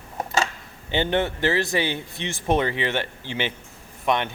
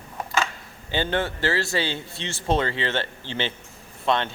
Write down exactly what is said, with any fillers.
And note, there is a fuse puller here that you may find